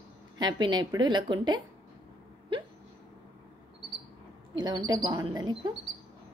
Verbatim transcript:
హ్యాపీనా ఇప్పుడు ఇలా కొంటే? ఇలా ఉంటే బాగుందా నీకు?